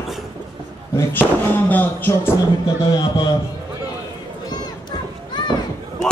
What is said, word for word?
एक शानदार चौक से हिट करता है यहाँ पर